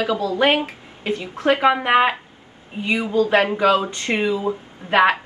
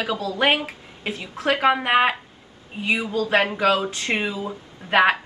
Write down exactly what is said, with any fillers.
clickable link. If you click on that, you will then go to that